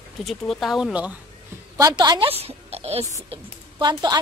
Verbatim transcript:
tujuh puluh tahun loh. Panto Anyas, panto